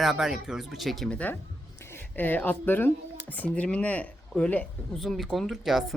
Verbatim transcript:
Beraber yapıyoruz bu çekimi de. E, atların sindirimine öyle uzun bir konudur ki aslında.